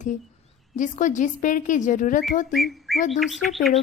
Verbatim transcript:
थी, जिसको जिस पेड़ की ज़रूरत होती वह दूसरे पेड़ों